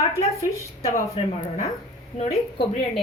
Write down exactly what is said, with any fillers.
ಕಾಟ್ಲಾ fish ತವಾ fry ಮಾಡೋಣ. ನೋಡಿ, ಕೊಬ್ಬರಿ ಎಣ್ಣೆ